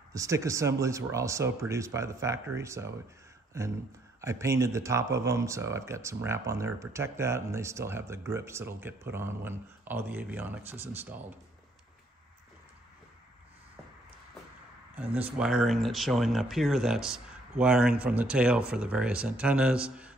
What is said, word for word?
The stick assemblies were also produced by the factory, so, and I painted the top of them, so I've got some wrap on there to protect that, and they still have the grips that'll get put on when all the avionics is installed. And this wiring that's showing up here, that's wiring from the tail for the various antennas.